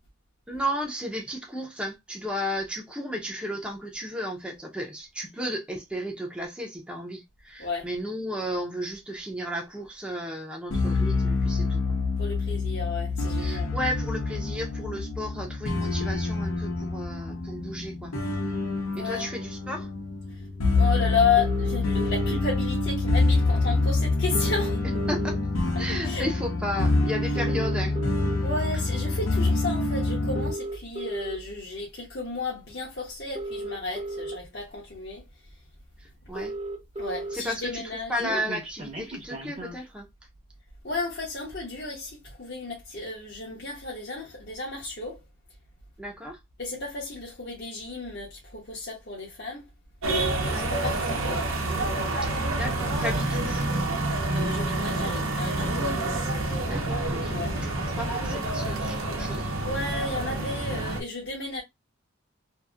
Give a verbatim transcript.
Non, c'est des petites courses, hein. Tu dois, tu cours, mais tu fais le temps que tu veux en fait. Enfin, tu peux espérer te classer si tu as envie. Ouais, Mais nous, euh, on veut juste finir la course euh, à notre rythme, et puis c'est tout. pour le plaisir, ouais, c'est génial. Ouais, pour le plaisir, pour le sport, euh, trouver une motivation un peu pour, euh, pour bouger, quoi. Et toi, tu Ouais. fais du sport? Oh là là, j'ai le- la culpabilité qui m'habite quand on me pose cette question. Il faut pas. Il y a des périodes, hein. Ouais, c'est- je fais toujours ça en fait. Je commence et puis euh, je- j'ai quelques mois bien forcés et puis je m'arrête. J'arrive pas à continuer. Ouais. Ouais, C'est si je parce que tu trouves pas déménage. la- l'activité qui te plaît, peut-être? Ouais, en fait, c'est un peu dur ici de trouver une activité. J'aime bien faire des arts, des arts martiaux. D'accord? Et c'est pas facile de trouver des gyms qui proposent ça pour les femmes. Je me porte encore. D'accord. T'habites où? Euh, J'habite maintenant à Nice. D'accord, oui. Tu trouves pas forcément ce genre de choses. Ouais, il y en avait. euh, et je déménage.